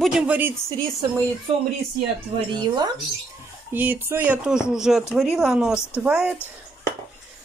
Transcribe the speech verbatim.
Будем варить с рисом и яйцом. Рис я отварила. Яйцо я тоже уже отварила, оно остывает.